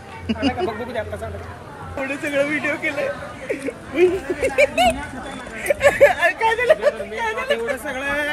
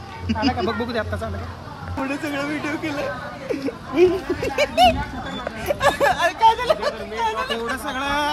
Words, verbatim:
बघ बघू दे आता चालू पुढे सगळं व्हिडिओ केलं काय झालं एवढं सगळं